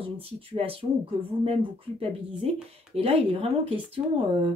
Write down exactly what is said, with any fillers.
dans une situation ou que vous-même vous culpabilisez. Et là, il est vraiment question euh,